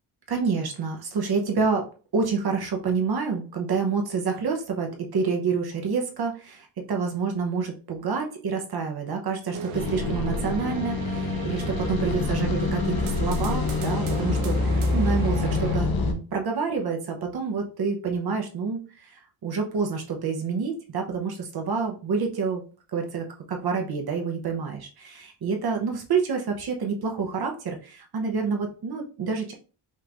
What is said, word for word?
Конечно. Слушай, я тебя очень хорошо понимаю, когда эмоции захлестывают, и ты реагируешь резко, это, возможно, может пугать и расстраивать, да, кажется, что ты слишком эмоциональная, или что потом придется жалеть какие-то слова, да, потому что ну, на эмоциях что-то проговаривается, а потом вот ты понимаешь, ну, уже поздно что-то изменить, да, потому что слова вылетел, как говорится, как, как воробей, да, его не поймаешь. И это, ну, вспыльчивость вообще это неплохой характер, а, наверное, вот, ну, даже